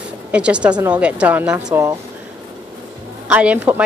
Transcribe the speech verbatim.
It just doesn't all get done, that's all. I didn't put my